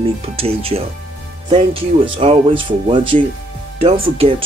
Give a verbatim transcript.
potential. Thank you as always for watching. Don't forget